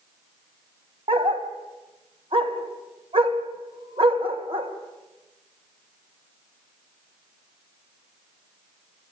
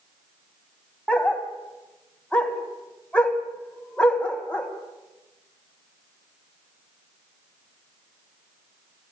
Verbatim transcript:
(no speech)